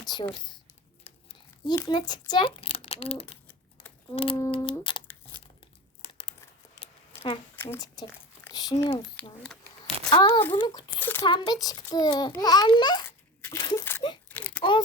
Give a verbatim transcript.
açıyoruz. Yiğit ne çıkacak? Hmm. Heh, ne çıkacak? Düşünüyor musun? Aa, bunun kutusu pembe çıktı. Pembe?